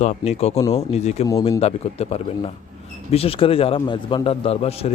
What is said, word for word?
তো আপনি কখনো নিজেকে মুমিন দাবি করতে পারবেন না। বিশেষ করে যারা মেজবান্ডার দরবার শরীফ